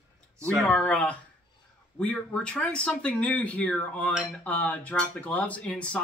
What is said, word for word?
So, we are uh, we are we're trying something new here on uh, Drop the Gloves inside.